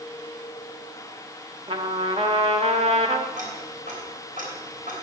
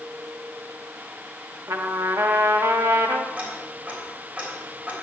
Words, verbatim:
(no speech)